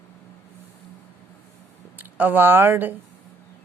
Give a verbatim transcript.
award